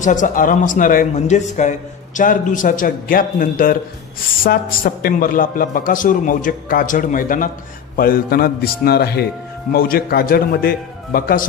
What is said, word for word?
दिवसाचा आराम असणार आहे. म्हणजेच काय, चार दिवसाच्या गॅप नंतर सात सप्टेंबरला आपला बकासूर मौजे काजड मैदानात पळताना दिसणार आहे. मौजे काजडमध्ये बकासूर